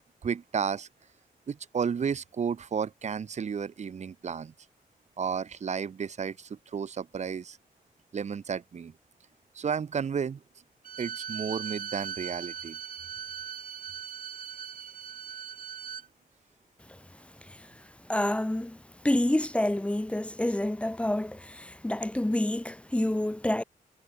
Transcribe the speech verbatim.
quick task which always code for cancel your evening plans, or life decides to throw surprise lemons at me. So I'm convinced it's more myth than reality. Um, Please tell me this isn't about that week you tried.